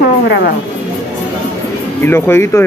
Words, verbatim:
Estamos grabando. Y los jueguitos